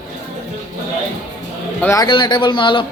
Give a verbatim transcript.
હવે આગળના ટેબલમાં હાલો.